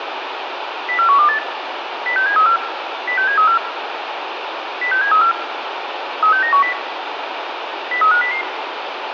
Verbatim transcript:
(no speech)